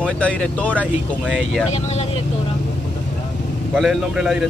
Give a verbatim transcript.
con esta directora y con ella. ¿Cómo llaman a la directora? ¿Cuál es el nombre de la directora?